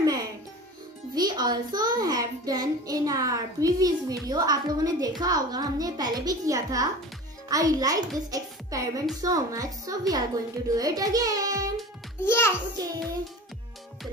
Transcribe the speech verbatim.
We also have done in our previous video, आप लोगों ने देखा होगा, हमने पहले भी किया था. I like this experiment so much, so we are going to do it again. Yes. Okay.